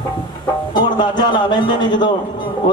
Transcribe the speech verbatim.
ਉਹ ਅੰਦਾਜ਼ਾ ਲਾ ਲੈਂਦੇ ਨੇ ਜਦੋਂ